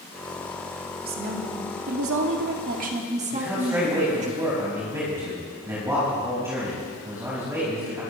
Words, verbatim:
It was no more. It was only the reflection of himself. He comes straight away from his work on being written to, and then walked the whole journey. He was on his way to